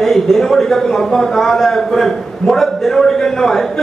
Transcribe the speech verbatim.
ඒ දෙනවඩි කතුන් අල්ලාහ් තාලා කරේ මොඩ දෙනවඩි කරනවා